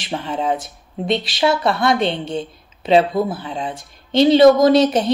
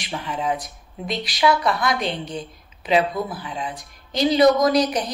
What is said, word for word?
महाराज, दीक्षा कहाँ देंगे? प्रभु महाराज, इन लोगों ने कहीं